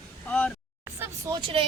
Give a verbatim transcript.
और सब सोच रहे